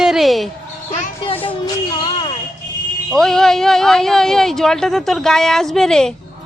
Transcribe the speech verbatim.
রে ওই ওই ওই ওই ওই ওই জলটা তো তোর গায়ে আসবে রে।